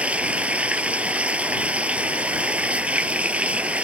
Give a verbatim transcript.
(no speech)